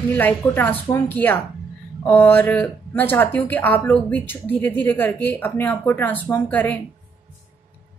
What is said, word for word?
अपनी लाइफ को ट्रांसफॉर्म किया, और मैं चाहती हूँ कि आप लोग भी धीरे धीरे करके अपने आप को ट्रांसफॉर्म करें।